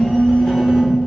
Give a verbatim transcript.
(no speech)